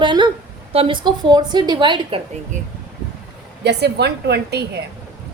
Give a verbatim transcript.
है ना, तो हम इसको फोर से डिवाइड कर देंगे। जैसे वन ट्वेंटी है